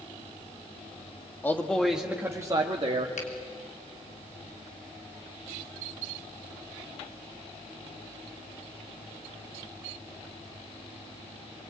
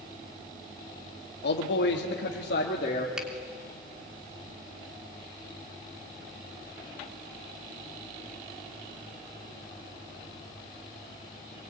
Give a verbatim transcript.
All the boys in the countryside were there.